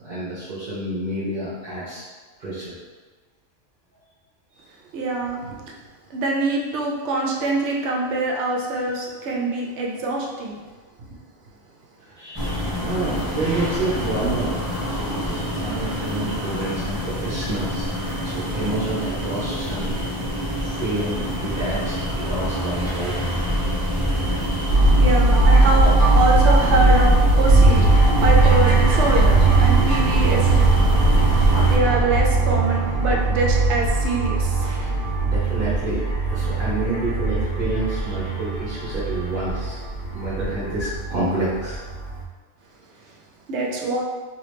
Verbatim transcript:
and the social media adds pressure. Yeah, the need to constantly compare ourselves can be exhausting. Ah, very much a problem. Management, students, and professionals. So emotional exhaustion, feeling detached, lost, and hope. Yeah, I have also heard of O C D, bipolar disorder, and P T S D. They are less common but just as serious. Definitely, so, and many people experience multiple issues at once. Mental health is complex. That's what